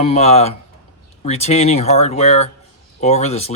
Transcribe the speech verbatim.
I'm uh, retaining hardware over this